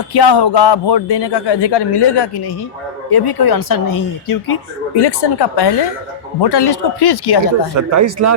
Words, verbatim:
क्या होगा, वोट देने का अधिकार मिलेगा कि नहीं, ये भी कोई आंसर नहीं है, क्योंकि इलेक्शन का पहले वोटर लिस्ट को फ्रीज किया जाता है। सत्ताईस लाख